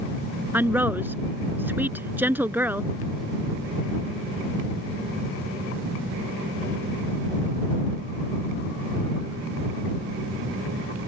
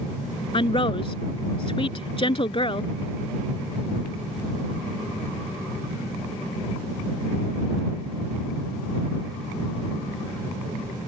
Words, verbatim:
And Rose, sweet, gentle girl,